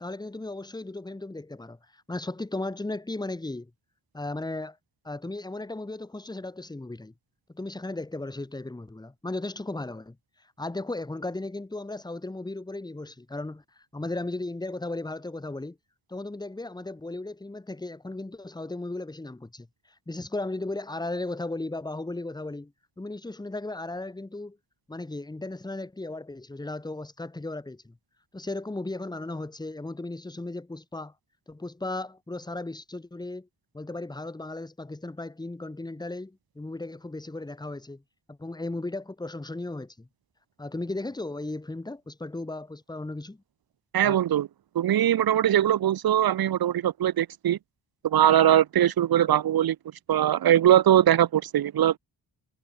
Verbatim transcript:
তাহলে কিন্তু তুমি অবশ্যই দুটো ফিল্ম তুমি দেখতে পারো। মানে সত্যি তোমার জন্য একটি মানে কি আহ, মানে আহ, তুমি এমন একটা মুভি হয়তো খুঁজছো, সেটা হচ্ছে সেই মুভিটাই। তো তুমি সেখানে দেখতে পারো সেই টাইপের মুভিগুলো, মানে যথেষ্ট খুব ভালো হয়। আর দেখো এখনকার দিনে কিন্তু আমরা সাউথের মুভির উপরেই নির্ভরশীল, কারণ আমাদের, আমি যদি ইন্ডিয়ার কথা বলি, ভারতের কথা বলি, তখন তুমি দেখবে আমাদের বলিউডের ফিল্মের থেকে এখন কিন্তু সাউথের মুভিগুলো বেশি নাম করছে। বিশেষ করে আমি যদি বলি আর আর এর কথা বলি বা বাহুবলীর কথা বলি, তুমি নিশ্চয়ই শুনে থাকবে আর আর আর কিন্তু মানে কি ইন্টারন্যাশনাল একটি অ্যাওয়ার্ড পেয়েছিল, যেটা হয়তো অস্কার থেকে ওরা পেয়েছিল। তো সেরকম মুভি এখন বানানো হচ্ছে। এবং তুমি নিশ্চয়ই শুনবে যে পুষ্পা, তো পুষ্পা পুরো সারা বিশ্ব জুড়ে বলতে পারি, ভারত, বাংলাদেশ, পাকিস্তান, প্রায় তিন কন্টিনেন্টালেই এই মুভিটাকে খুব বেশি করে দেখা হয়েছে। এবং এই মুভিটা খুব প্রশংসনীয় হয়েছে। আহ, তুমি কি দেখেছো এই ফিল্মটা, পুষ্পা টু বা পুষ্পা অন্য কিছু? হ্যাঁ বন্ধু, তুমি মোটামুটি যেগুলো বলছো আমি মোটামুটি সবগুলোই দেখছি। তোমার আর আর থেকে শুরু করে বাহুবলী, পুষ্পা, এগুলো তো দেখা পড়ছে। এগুলা